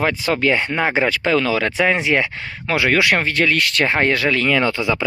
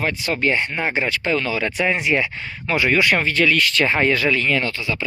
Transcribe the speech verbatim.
sobie nagrać pełną recenzję. Może już ją widzieliście, a jeżeli nie, no to zapraszam.